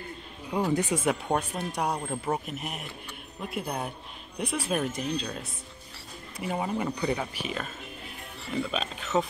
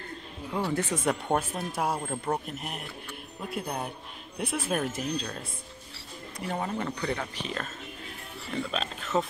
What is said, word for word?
Oh, and this is a porcelain doll with a broken head. Look at that. This is very dangerous. You know what? I'm going to put it up here in the back. Hopefully